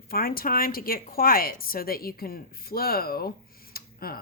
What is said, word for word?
find time to get quiet so that you can flow